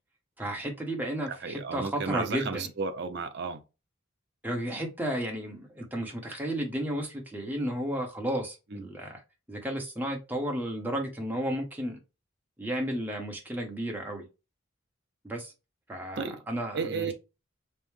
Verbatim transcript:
فالحتّة دي بقينا دي في حقيقة آه، حتّة ممكن مع خطرة زخم جدًا. الصور أو مع آه. هي حتّة يعني م أنت مش متخيّل الدنيا وصلت لإيه، إن هو خلاص إمم. ال الذكاء الاصطناعي اتطوّر لدرجة إن هو ممكن يعمل مشكلة كبيرة أوي، بس طيب آآ فأنا آآ مش